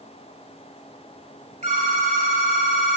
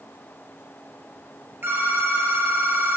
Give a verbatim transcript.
(no speech)